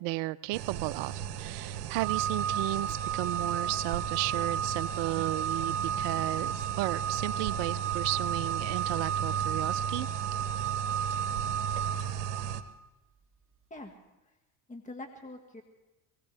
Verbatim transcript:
they're capable of. Have you seen teens become more self-assured simply because, or simply by pursuing intellectual curiosity? Yeah, intellectual